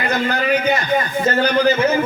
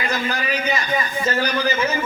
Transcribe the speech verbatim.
जमणार नाही त्या जंगलामध्ये भाऊ